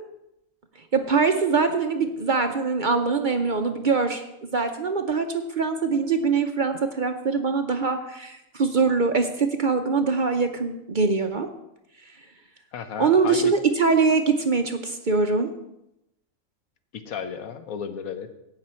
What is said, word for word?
Ya Paris'i zaten hani bir zaten hani Allah'ın emri onu bir gör zaten ama daha çok Fransa deyince Güney Fransa tarafları bana daha huzurlu, estetik algıma daha yakın geliyor. Hı hı. Onun dışında Hangi İtalya'ya gitmeyi çok istiyorum. İtalya olabilir, evet.